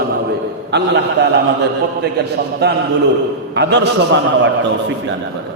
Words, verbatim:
হবে। আল্লাহ তাআলা আমাদের প্রত্যেকের সন্তানগুলোর আদর্শবান হওয়ার তৌফিক দান করেন।